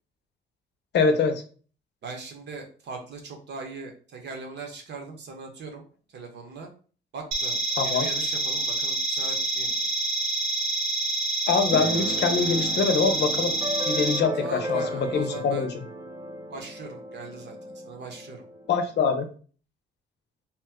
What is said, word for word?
Evet, evet. Ben şimdi farklı çok daha iyi tekerlemeler çıkardım. Sana atıyorum telefonuna. Bak da yeni bir Tamam. yarış yapalım. Bakalım bu sefer kim yenecek. Abi ben hiç kendimi geliştiremedim ama bakalım. Bir deneyeceğim tekrar Tamam şansımı. abi. O Bakayım bu zaman sefer ne ben olacak. başlıyorum. Geldi zaten. Sana başlıyorum. Başla abi.